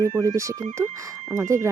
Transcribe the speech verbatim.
পরিবেশে কিন্তু আমাদের